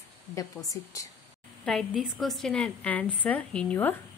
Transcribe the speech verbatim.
deposit. Write this question and answer in your